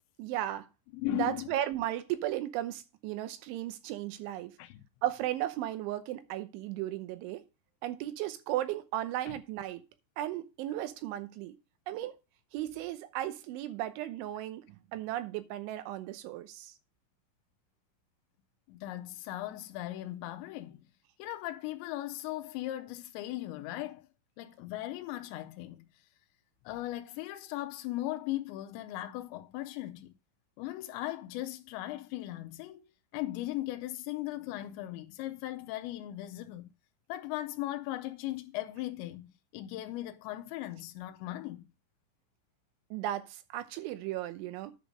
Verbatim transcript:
Yeah, that's where multiple incomes, you know, streams change life. A friend of mine work in I T during the day and teaches coding online at night and invest monthly. I mean, he says I sleep better knowing I'm not dependent on the source. That sounds very empowering. You know, but people also fear this failure, right? Like, very much, I think. Uh, like, fear stops more people than lack of opportunity. Once I just tried freelancing and didn't get a single client for weeks, I felt very invisible. But one small project changed everything. It gave me the confidence, not money. That's actually real, you know.